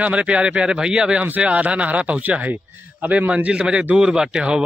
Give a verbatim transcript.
हमारे प्यारे प्यारे भैया अबे हमसे आधा नहरा पहुंचा है। अबे मंजिल तो मुझे दूर बाटे हो।